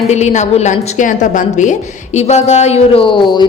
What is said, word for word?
ಇಲ್ಲಿ ನಾವು ಲಂಚ್ಗೆ ಅಂತ ಬಂದ್ವಿ. ಇವಾಗ ಇವರು